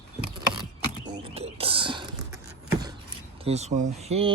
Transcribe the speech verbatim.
That's this one here.